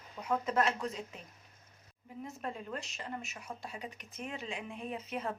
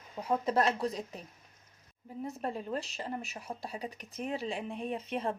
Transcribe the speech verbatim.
واحط بقى الجزء التاني. بالنسبة للوش انا مش هحط حاجات كتير لان هي فيها